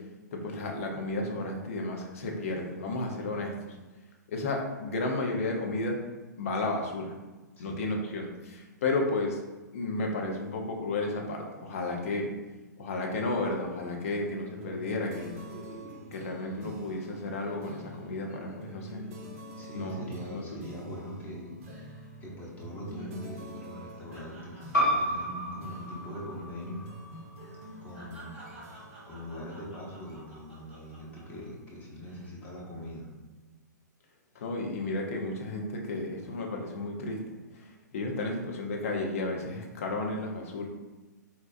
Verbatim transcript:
pues la, la comida sobrante y demás se pierde. Vamos a ser honestos. Esa gran mayoría de comida va a la basura, no tiene opción. Pero pues me parece un poco cruel esa parte. Ojalá que, ojalá que no, ¿verdad? Ojalá que, que no se perdiera, que, que realmente uno pudiese hacer algo con esa comida para, pues, no sé. Sí, no, sería, no, sería bueno que, que pues todos los dueños de los restaurantes con un tipo de convenio con, con lugares de paso donde hay gente que, que sí necesita la comida. No, y, y mira que hay mucha gente que, esto me parece muy triste, ellos están en situación de calle y a veces escarban en la basura.